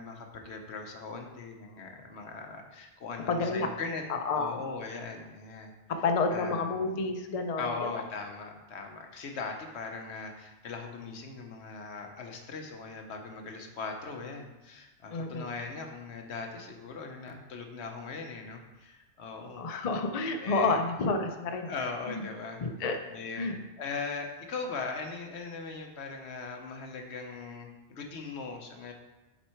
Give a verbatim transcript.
makapag-browse ako onti ng, ah, mga kung ano-ano sa Maganda, internet. oo. Oo, ayan, ayan. Kapanood ng mga Ah movies, gano'n, 'di ba? Oo, tama, tama. Kasi dati parang, ah, kailangan ko gumising ng mga alas tres o kaya bago mag alas kwatro, ayan. Ah, Mm. katunayan nga kung, ah, dati siguro ano na, tulog na ako ngayon, eh, 'no? Oo, Oo, eh anong oras na rin. oo, 'di ba? Ayun. Ah, ikaw ba, ano yung ano naman yung parang, ah, mahalagang routine mo sa nga